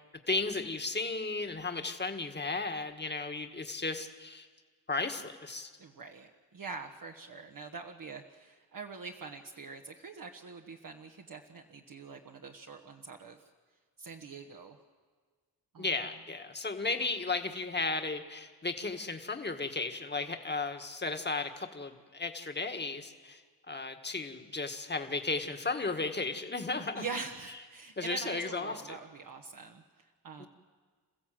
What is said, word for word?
the things that you've seen and how much fun you've had, you know, you it's just priceless. Right. Yeah, for sure. No, that would be a a really fun experience. A cruise actually would be fun. We could definitely do like one of those short ones out of San Diego. Um, Yeah, yeah. So maybe like if you had a vacation from your vacation, like uh, set aside a couple of extra days uh, to just have a vacation from your vacation yeah, because in you're an so ideal world, exhausted. that would be awesome. Um,